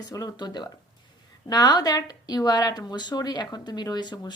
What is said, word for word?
বলে উত্তর দেওয়ার। Now that you R at Mussoorie, এখন তুমি রয়েছো